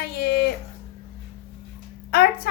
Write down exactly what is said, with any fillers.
ये अर्थ